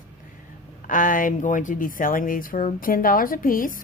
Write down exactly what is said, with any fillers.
I'm going to be selling these for ten dollars a piece.